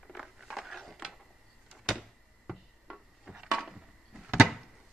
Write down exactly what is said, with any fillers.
(no speech)